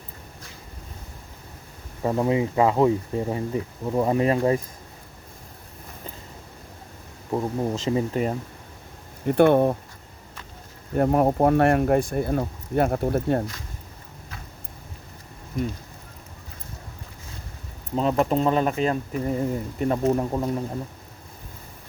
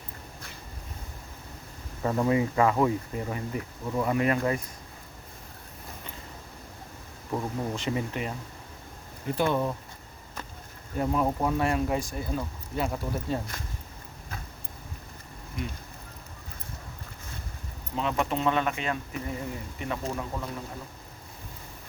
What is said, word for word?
Sana may kahoy, pero hindi. Puro ano yan guys. Puro mo semento yan. Ito oh. Yan mga upuan na yan guys ay ano. Yan katulad yan. Hmm. Mga batong malalaki yan. Tin tinabunan ko lang ng ano.